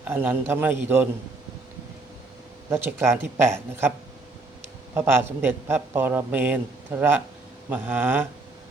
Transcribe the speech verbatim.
อนันทมหิดลรัชกาลที่แปดนะครับพระบาทสมเด็จพระปรเมนทรมหา